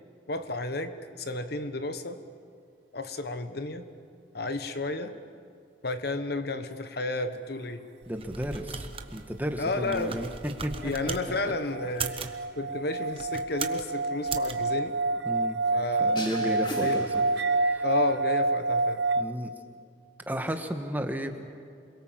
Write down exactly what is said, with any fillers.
واطلع هناك سنتين دراسة، افصل عن الدنيا، اعيش شوية، بعد كده نرجع نشوف الحياة بتقول ايه. ده انت دارس انت دارس اه لا يعني انا فعلا آه، كنت ماشي في السكة دي بس الفلوس معجزاني. ف مليون جنيه جت في وقتها صح؟ اه جاية في وقتها فعلا. مم. انا حاسس ان انا ايه